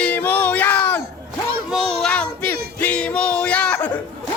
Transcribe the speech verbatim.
비 모양 모양 비 비 모양